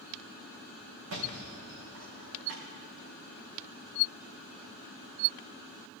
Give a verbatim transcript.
(no speech)